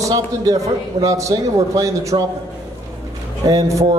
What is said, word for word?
Something different. We're not singing, we're playing the trumpet. And for